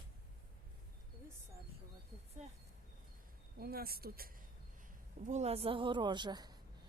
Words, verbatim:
висаджувати. Це у нас тут була загорожа